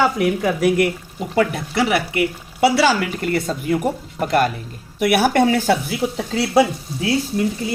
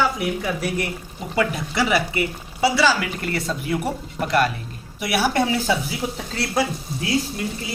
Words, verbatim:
Flame कर देंगे, ऊपर ढक्कन रख के पंद्रह मिनट के लिए सब्जियों को पका लेंगे। तो यहाँ पे हमने सब्जी को तकरीबन बीस मिनट के लिए